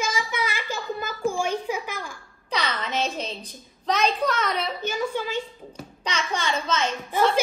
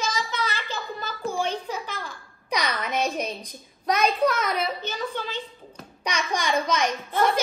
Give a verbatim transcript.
Se ela falar que alguma coisa, tá lá. Tá, né, gente? Vai, Clara. E eu não sou mais burra. Tá, Clara, vai. Eu